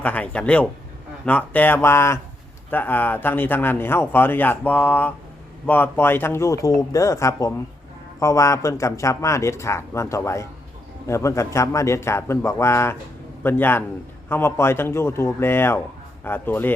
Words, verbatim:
ก็ให้กันเร็วเนาะแต่ว่าอ่าทางนี้ทางนั้นนี่เฮาขออนุญาตบ่บ่ปล่อยทาง YouTube เด้อครับผมเพราะว่าเพิ่นกำชับมาเด็ดขาดวันต่อไว้เออเพิ่นกำชับมาเด็ดขาดเพิ่นบอกว่าเพิ่นย่านเฮามาปล่อยทาง YouTube แล้วอ่าตัวเลข